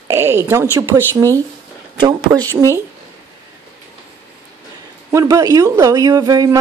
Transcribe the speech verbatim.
Hey, don't you push me. Don't push me. What about you, Lo? You are very